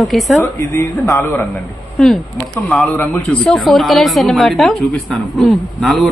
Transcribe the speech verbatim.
Okay sir, ఇది నాలుగో రంగు అండి. మొత్తం నాలుగు రంగులు చూపిస్తాను. సో ఫోర్ కలర్స్ అన్నమాట చూపిస్తాను ఇప్పుడు. నాలుగు